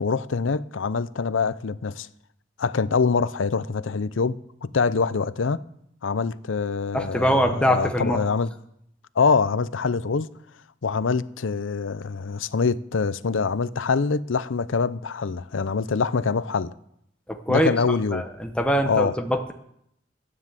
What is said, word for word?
ورحت هناك عملت انا بقى اكل بنفسي. آه، كانت اول مره في حياتي رحت فاتح اليوتيوب، كنت قاعد لوحدي وقتها. عملت رحت بقى وابدعت آه في طب المطبخ. عملت اه عملت حله رز، وعملت آه صينيه، آه، اسمه ده، عملت حله لحمه كباب حله، يعني عملت اللحمه كباب حله. طب ده كويس. كان اول انت يوم. انت بقى انت اه ظبطت